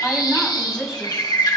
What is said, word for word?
I am not in business.